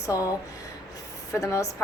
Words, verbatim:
So for the most part,